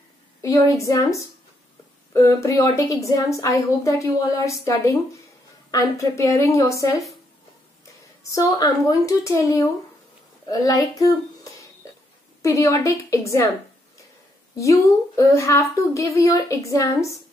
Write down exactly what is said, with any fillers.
your exams, uh, periodic exams. I hope that you all are studying and preparing yourself. So I'm going to tell you uh, like uh, periodic exam. You uh, have to give your exams